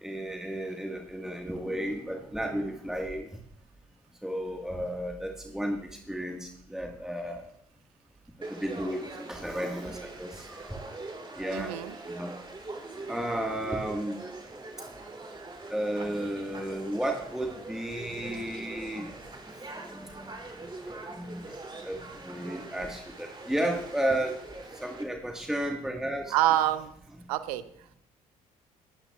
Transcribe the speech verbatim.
in, in, in, a, in, a, in a way, but not really flying. So uh, that's one experience that uh, that I've been doing as I ride motorcycles. Yeah. uh Um, uh, what would be? Let me ask you that. Yeah, uh, something a question perhaps. Um, okay.